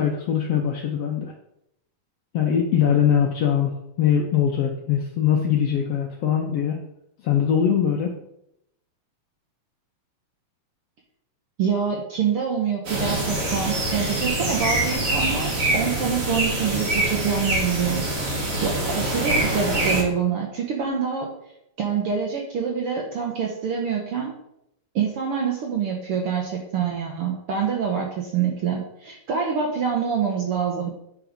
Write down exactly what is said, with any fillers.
kaygısı oluşmaya başladı bende. Yani ileride ne yapacağım, ne, ne olacak, ne, nasıl gidecek hayat falan diye. Sende de oluyor mu böyle? Ya kimde olmuyor ki gerçekten? Ya düşünsene bazı insanlar on sene sonra çocuk çocuklarla ilgili. Ya aşırı garip geliyor bana. Çünkü ben daha yani gelecek yılı bile tam kestiremiyorken insanlar nasıl bunu yapıyor gerçekten ya? Bende de var kesinlikle. Galiba planlı olmamız lazım.